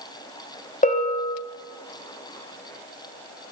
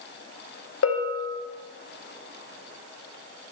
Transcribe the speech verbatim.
(no speech)